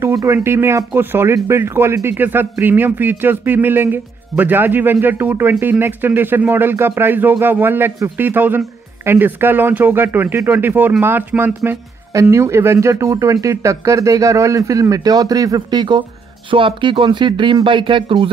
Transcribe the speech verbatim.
To twenty में आपको solid build quality के साथ प्रीमियम फीचर्स भी मिलेंगे। Bajaj इवेंजर to twenty next generation model का प्राइस होगा one lakh fifty thousand and इसका लॉन्च होगा twenty twenty four March month में। एंड न्यू इवेंजर टू ट्वेंटी टक्कर देगा royal Enfield Meteor three fifty को। सो आपकी कौन सी ड्रीम बाइक है? क्रूजर